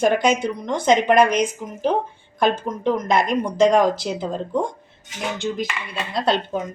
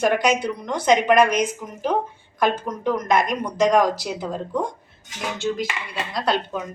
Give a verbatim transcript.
సొరకాయ తురుమును సరిపడా వేసుకుంటూ కలుపుకుంటూ ఉండాలి. ముద్దగా వచ్చేంత వరకు నేను చూపించిన విధంగా కలుపుకోండి.